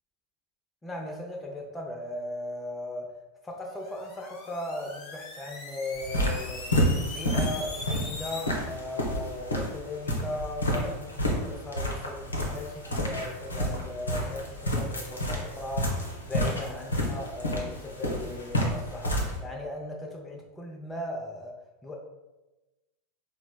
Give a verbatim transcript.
نعم يا صديقي، بالطبع. آه، فقط سوف أنصحك بالبحث عن آه، بيئة جيدة، آه، وكذلك طلب جيد. فيصل بذاتك سيجعل حياتك مستقرة بعيدا عنها آه، بسبب المصلحة، يعني أنك تبعد كل ما